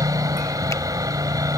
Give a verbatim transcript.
(no speech)